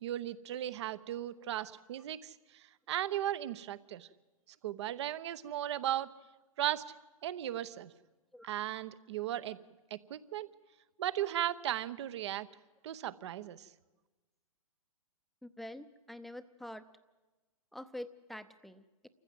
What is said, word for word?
You literally have to trust physics and your instructor. Scuba diving is more about trust in yourself and your e- equipment, but you have time to react to surprises. Well, I never thought of it that way.